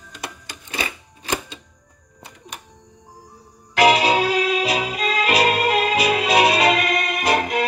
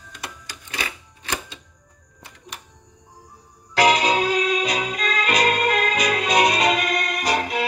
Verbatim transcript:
(no speech)